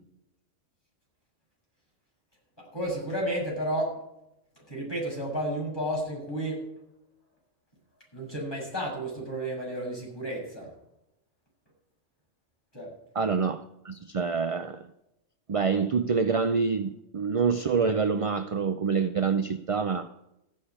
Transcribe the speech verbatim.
Ma quello sicuramente, però, ti ripeto, stiamo parlando di un posto in cui non c'è mai stato questo problema a livello di sicurezza. Cioè, Ah, no, no, adesso c'è, beh, in tutte le grandi, non solo a livello macro come le grandi città, ma